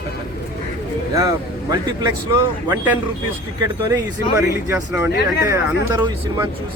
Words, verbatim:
Multiplex లో one ten rupees ticket తోనే ఈ సినిమా రిలీజ్ చేస్తున్నామండి. అంటే అందరూ ఈ సినిమాని చూసి